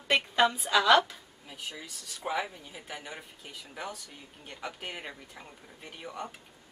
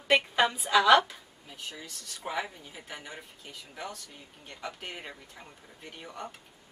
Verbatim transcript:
big thumbs up. Make sure you subscribe and you hit that notification bell so you can get updated every time we put a video up.